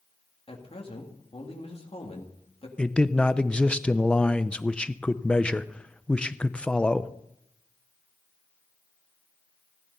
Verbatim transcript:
At present, only Missus Holman. The... It did not exist in lines which he could measure, which he could follow.